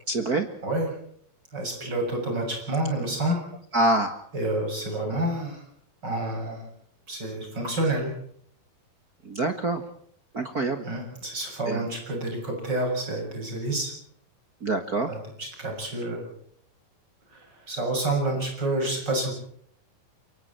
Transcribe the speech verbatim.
C'est vrai? Ouais, elle se pilote automatiquement, il me semble Ah! et heu, c'est vraiment en c'est fonctionnel. D'accord, incroyable Mmh, c'est sous forme et un petit peu d'hélicoptère, c'est avec des hélices D'accord. heu, des petites capsules. Ça ressemble un petit peu je sais pas si